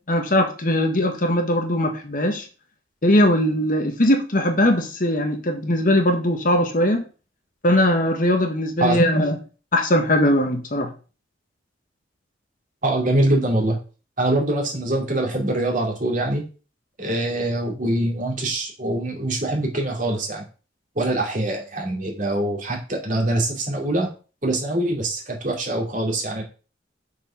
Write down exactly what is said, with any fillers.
أنا بصراحة كنت ب دي أكتر مادة برضه ما باحبهاش، هي وال الفيزيا كنت باحبها بس يعني كانت بالنسبة لي برضه صعبة شوية، فأنا الرياضة بالنسبة لي اه هي أحسن حاجة يعني بصراحة. اه جميل جدا والله. انا برضو نفس النظام كده، بحب الرياضه على طول يعني. آه ومكنتش ومش بحب الكيمياء خالص يعني، ولا الاحياء يعني. لو حتى لو درستها في سنه اولى اولى ثانوي، بس كانت وحشه قوي خالص يعني.